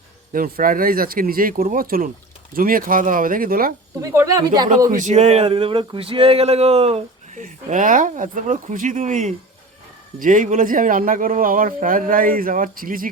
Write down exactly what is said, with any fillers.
দেখুন fried rice আজকে নিজেই করব, চলুন জমিয়ে খাওয়া দাওয়া হবে নাকি দোলা? তুমি করবে, আমি দেখাবো। খুশি হয়ে গেল, তুমি পুরো খুশি হয়ে গেল গো। হ্যাঁ আচ্ছা পুরো খুশি তুমি, যেই বলেছি আমি রান্না করবো আবার ফ্রাইড রাইস আবার চিলি চিকেন।